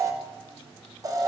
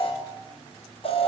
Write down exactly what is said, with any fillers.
(no speech)